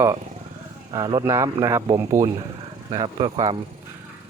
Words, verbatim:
ก็รดน้ำนะครับบ่มปูนนะครับเพื่อความ